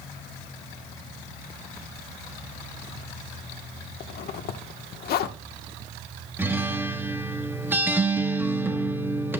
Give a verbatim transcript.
(no speech)